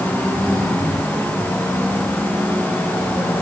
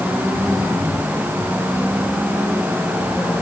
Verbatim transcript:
(no speech)